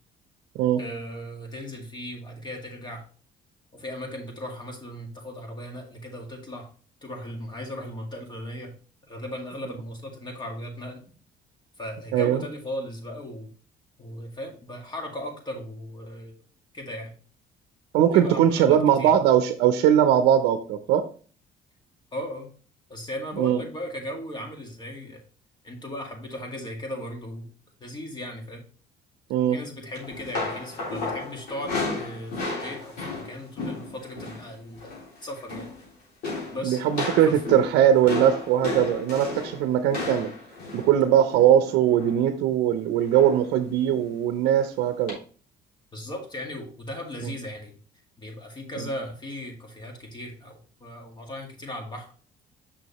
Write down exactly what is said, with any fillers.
اه. آه، تنزل فيه وبعد كده ترجع. وفي اماكن بتروحها مثلا تاخد عربيه نقل كده وتطلع تروح الم... عايز اروح المنطقه الفلانيه. غالبا اغلب المواصلات هناك عربيات نقل. فالجو ايوه. تاني خالص بقى و... وفاهم بقى حركه اكتر وكده يعني. فممكن بيبقى تكون شباب عربيات مع بعض، كتير. او ش... او شله مع بعض اكتر، صح؟ اه اه. بس يعني انا بقول لك اه. بقى كجو عامل ازاي. انتوا بقى حبيتوا حاجه زي كده برضه. لذيذ يعني فاهم. في ناس اه. بتحب كده يعني. في ناس ما بتحبش تقعد في في البيت او في مكان طول فتره ال- السفر يعني. بس بيحبوا فكره ففي الترحال واللف وهكذا، ان انا استكشف المكان كامل بكل بقى خواصه ودنيته وال- والجو المحيط بيه والناس وهكذا. بالظبط يعني. ودهب م- لذيذه يعني. بيبقى في م- كذا في كافيهات كتير او او مطاعم كتير على البحر.